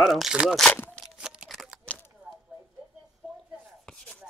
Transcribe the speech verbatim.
Good luck.